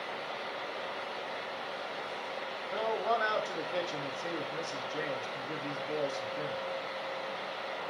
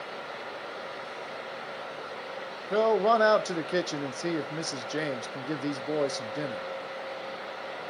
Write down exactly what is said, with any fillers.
Phil, run out to the kitchen and see if Missus James can give these boys some dinner.